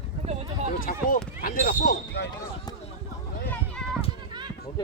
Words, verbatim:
잡고 반대가 뽕.